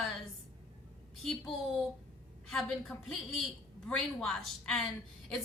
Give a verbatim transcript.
because people have been completely brainwashed, and it's